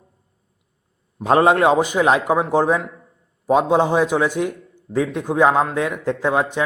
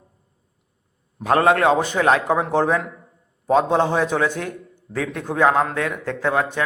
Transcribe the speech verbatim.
ভালো লাগলে অবশ্যই লাইক কমেন্ট করবেন। পথ বলা হয়ে চলেছি, দিনটি খুবই আনন্দের, দেখতে পাচ্ছেন